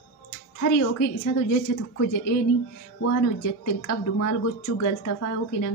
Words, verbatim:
tarii yookiin isatu jecha tokko jedheeni waan hojjetten qabdu maal gochuu galtafaa yookiin